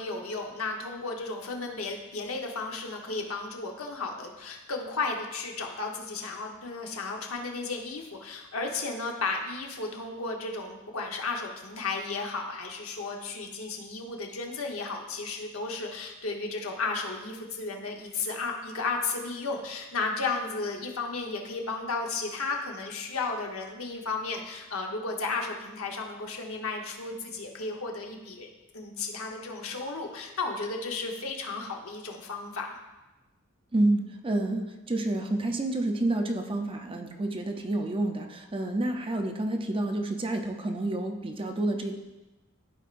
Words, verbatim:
有用。那通过这种分门别别类的方式呢，可以帮助我更好的、更快的去找到自己想要嗯想要穿的那件衣服。而且呢，把衣服通过这种不管是二手平台也好，还是说去进行衣物的捐赠也好，其实都是对于这种二手衣服资源的一次二一个二次利用。那这样子一方面也可以帮到其他可能需要的人，另一方面，呃，如果在二手平台上能够顺利卖出，自己也可以获得一笔嗯其他的这种收入。那我觉得这是非常好的一种方法。嗯嗯，就是很开心，就是听到这个方法，呃，你会觉得挺有用的。嗯，那还有你刚才提到的，就是家里头可能有比较多的这